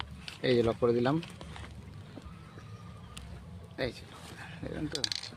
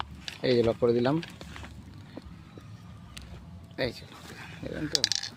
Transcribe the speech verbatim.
এই যে লক করে দিলাম, এই যে দেখেন তো।